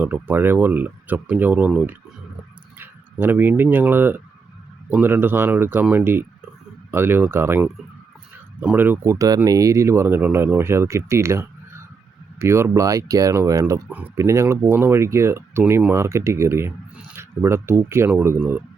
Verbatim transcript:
കേട്ടോ, പഴയ പോലല്ല, ചപ്പും ചവറും ഒന്നുമില്ല. അങ്ങനെ വീണ്ടും ഞങ്ങൾ ഒന്ന് രണ്ട് സാധനം എടുക്കാൻ വേണ്ടി അതിലൊന്ന് കറങ്ങി. നമ്മുടെ ഒരു കൂട്ടുകാരൻ ഏരിയയിൽ പറഞ്ഞിട്ടുണ്ടായിരുന്നു, പക്ഷേ അത് കിട്ടിയില്ല. പ്യുവർ ബ്ലാക്കാണ് വേണ്ടത്. പിന്നെ ഞങ്ങൾ പോകുന്ന വഴിക്ക് തുണി മാർക്കറ്റിൽ കയറി. ഇവിടെ തൂക്കിയാണ് കൊടുക്കുന്നത്.